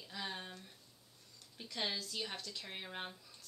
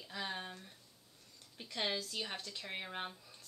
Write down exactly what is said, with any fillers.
um, because you have to carry around